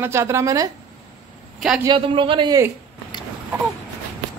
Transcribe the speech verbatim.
चाहता मैंने क्या किया तुम लोगों ने ये